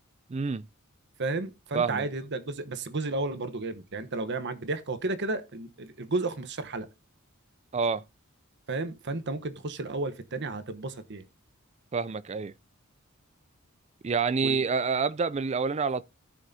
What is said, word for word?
امم. فاهم؟ فانت فاهمك. عادي تبدا الجزء، بس الجزء الاول برضه جامد يعني. انت لو جاي معاك بضحك، هو كده كده ال- الجزء خمستاشر حلقه. اه. فاهم؟ فانت ممكن تخش الاول في التاني هتتبسط يعني. فاهمك ايوه. يعني وال... أ- أ- ابدا من الاولاني على